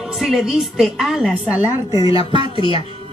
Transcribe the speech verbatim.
Si le diste alas al arte de la patria